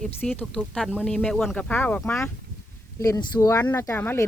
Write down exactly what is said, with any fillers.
เอฟซีทุกๆท่านมื้อนี้แม่อ้วนกับพาออกมาเล่นสวนนะจ๊ะมาเล่น